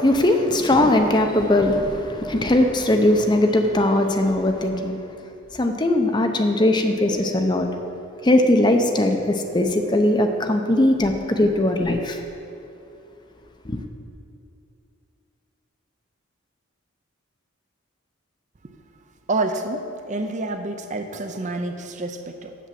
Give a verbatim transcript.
You feel strong and capable. It helps reduce negative thoughts and overthinking, something our generation faces a lot. Healthy lifestyle is basically a complete upgrade to our life. Also, healthy habits helps us manage stress better.